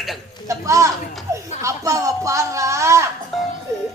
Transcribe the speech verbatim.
அப்பாவை பாடுறா